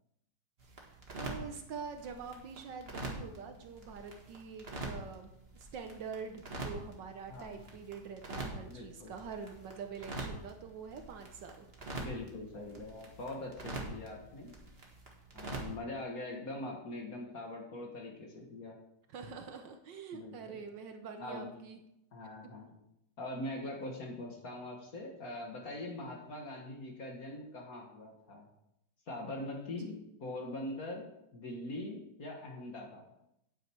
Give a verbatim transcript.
तो इसका जवाब भी शायद यही होगा जो भारत की एक स्टैंडर्ड जो हमारा टाइम पीरियड रहता है हर चीज़ का, हर मतलब इलेक्शन का, तो वो है पाँच साल। बिल्कुल सही है, बहुत अच्छे से दिया आपने, मज़ा आ गया एकदम, आपने एकदम ताबड़तोड़ तरीके से दिया। बिल्कुल। अरे मेहरबानी अब आपकी। हाँ हाँ, और मैं अगला क्वेश्चन पूछता हूँ आपसे। अ, बताइए महात्मा गांधी जी का जन्म कहाँ हुआ था? साबरमती, जी। पोरबंदर, दिल्ली या अहमदाबाद?